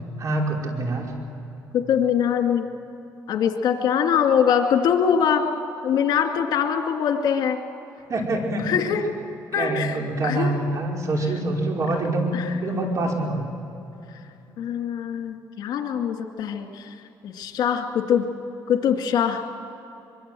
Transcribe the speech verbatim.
हाँ, कुतुब मीनार। कुतुब मीनार में, अब इसका क्या नाम होगा? कुतुब होगा, मीनार तो टावर को बोलते हैं। क्या नहीं, कुतुब का नाम नहीं था। सोच लो सोच लो, बहुत एकदम एकदम बहुत पास में हो। आ, क्या नाम हो सकता है? शाह कुतुब, कुतुब शाह।